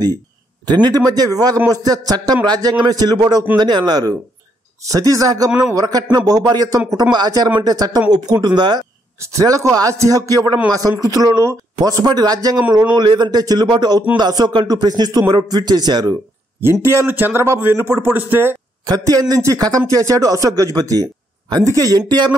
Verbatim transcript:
రెండింటి మధ్య వివాదం వస్తే చట్టం రాజ్యాంగమే చెల్లుబాటవుతుందని అన్నారు. సతీ సహగమనం, వరకట్న, బహుభార్యత్వం కుటుంబ ఆచారం అంటే చట్టం ఒప్పుకుంటుందా? స్త్రీలకు ఆస్తి హక్కు ఇవ్వడం మా సంస్కృతిలోనూ పోసపాటి రాజ్యాంగంలోనూ లేదంటే చెల్లుబాటు అవుతుందా అశోక్ అంటూ ప్రశ్నిస్తూ మరో ట్వీట్ చేశారు. ఎన్టీఆర్ను చంద్రబాబు వెన్నుపోటు పొడిస్తే కత్తి అందించి ఖతం చేశాడు అశోక్ గజపతి. అందుకే ఎన్టీఆర్ను